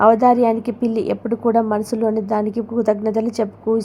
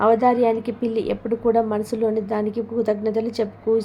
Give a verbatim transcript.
అవతార్యానికి పిల్లి ఎప్పుడు కూడా మనసులోని దానికి కృతజ్ఞతలు చెప్పుకు